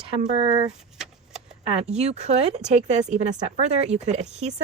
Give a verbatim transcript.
September. Um, you could take this even a step further. You could adhesive